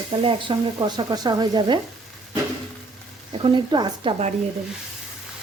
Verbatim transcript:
তাহলে একসঙ্গে কষা কষা হয়ে যাবে। এখন একটু আঁচটা বাড়িয়ে দেব।